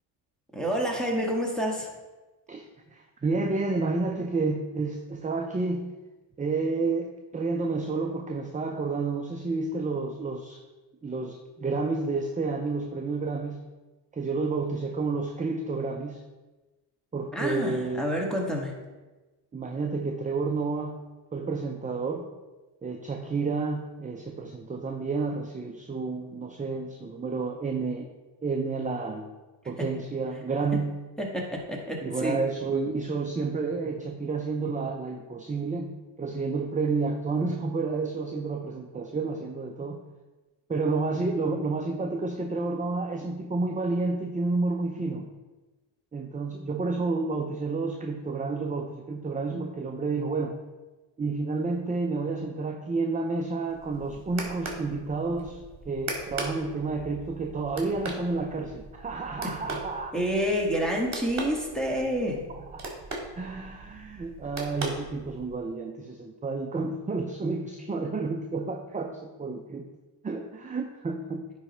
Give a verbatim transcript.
Hola Jaime, ¿cómo estás? Bien, bien, imagínate que es- estaba aquí eh, riéndome solo porque me estaba acordando, no sé si viste los, los, los Grammys de este año, los premios Grammys, que yo los bauticé como los Crypto Grammys, Ah, a porque ver, cuéntame. imagínate que Trevor Noah fue el presentador, eh, Shakira eh, se presentó también a recibir su, no sé, su número N, N a la potencia Grammy. Y fuera de Sí. eso, hizo siempre eh, Shakira haciendo la, la imposible, recibiendo el premio y actuando, fuera de eso, haciendo la presentación, haciendo de todo. Pero lo más, si- lo, lo más simpático es que Trevor Noah es un tipo muy valiente y tiene un humor muy fino. Entonces, yo por eso bauticé los criptogramas, los bauticé criptogramas, porque el hombre dijo, bueno, y finalmente me voy a sentar aquí en la mesa con los únicos invitados que trabajan el tema de cripto que todavía no están en la cárcel. ¡Eh, gran chiste! Ay, ese tipo es muy valiente y se sentó ahí con todos los únicos que no habían metido a la cárcel por el cripto.